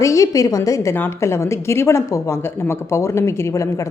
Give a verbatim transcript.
நிறைய பேர் வந்து இந்த நாட்களில் வந்து கிரிவலம் போவாங்க. நமக்கு பௌர்ணமி கிரிவலம்ங்கிறது